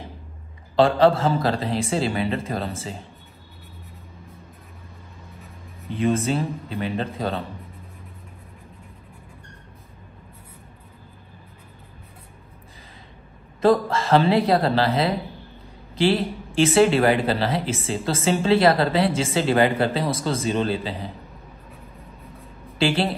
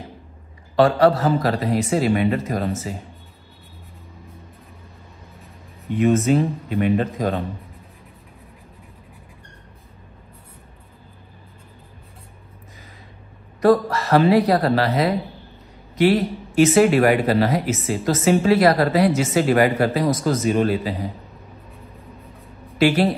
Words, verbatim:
और अब हम करते हैं इसे रिमाइंडर थ्योरम से, यूजिंग रिमाइंडर थ्योरम। तो हमने क्या करना है कि इसे डिवाइड करना है इससे, तो सिंपली क्या करते हैं, जिससे डिवाइड करते हैं उसको जीरो लेते हैं, टेकिंग